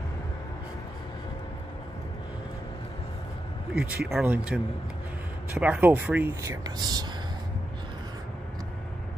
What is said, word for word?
U T Arlington tobacco-free campus.